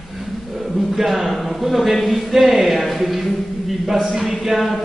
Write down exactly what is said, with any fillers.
lucano, quello che è l'idea che di, di Basilicata